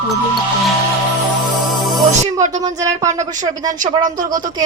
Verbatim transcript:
পশ্চিম বর্ধমান জেলার পাণ্ডবেশ্বর বিধানসভার অন্তর্গত